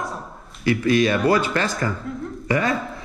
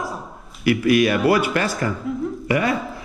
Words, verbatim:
E, e é boa de pesca? Uhum. É?